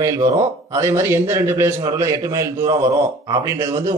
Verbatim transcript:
Mile வரும். அதே மாதிரி எந்த ரெண்டு பிளேஸுக்கு நடுவில் எட்டு மைல் தூரம் வரும் அப்படின்றது வந்து